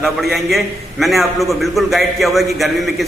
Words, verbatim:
बढ़ जाएंगे। मैंने आप लोगों को बिल्कुल गाइड किया हुआ है कि गर्मी में किस